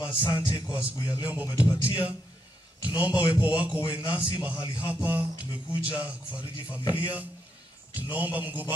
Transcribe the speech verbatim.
Asante kwa asubuhi ya leo ambao umetupatia. Tunaomba uwepo wako uwe nasi mahali hapa. Tumekuja kufariji familia. Tunaomba Mungu